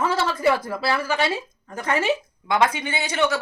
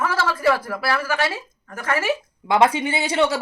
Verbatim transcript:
আমার তো আমার খেতে পাচ্ছিল, আমি তো টাকাইনি, আমি তো খাইনি। বাবা সিট নিতে গেছিল, ওকে